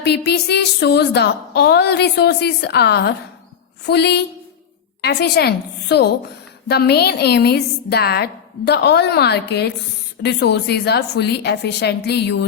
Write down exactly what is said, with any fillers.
P P C shows the all resources are fully efficient. So the main aim is that the all markets resources are fully efficiently used.